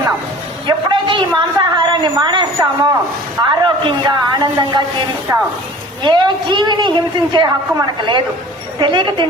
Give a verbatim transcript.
ఎప్పుడైతే ఈ మాంసాహారాన్ని మానేస్తామో ఆరోగ్యంగా ఆనందంగా జీవిస్తాం. ఏ జీవిని హింసించే హక్కు మనకు లేదు. తెలియక